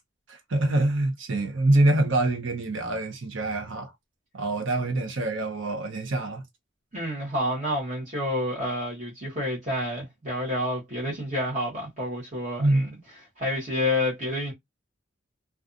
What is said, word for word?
行，今天很高兴跟你聊这个兴趣爱好。啊，我待会儿有点事儿，要不我先下了。嗯，好，那我们就呃有机会再聊一聊别的兴趣爱好吧，包括说嗯，嗯还有一些别的运。